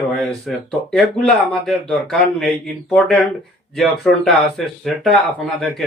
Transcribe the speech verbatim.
হয়েছে। তো এগুলা আমাদের দরকার নেই, ইম্পর্টেন্ট যে অপশনটা আছে সেটা আপনাদেরকে